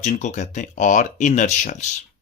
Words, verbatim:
जिनको कहते हैं और इनर शेल्स।